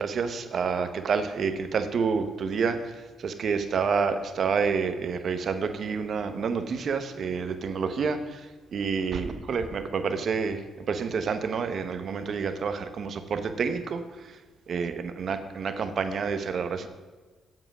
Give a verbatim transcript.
Gracias. Ah, ¿qué tal? Eh, ¿qué tal tu, tu día? Sabes que estaba, estaba eh, eh, revisando aquí una- unas noticias eh, de tecnología y, híjole, me, me parece, me parece interesante, ¿no? En algún momento llegué a trabajar como soporte técnico eh, en una, en una campaña de cerraduras.